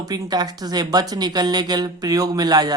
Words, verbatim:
Doping test से बच निकलने के लिए प्रयोग में लाया जाता है।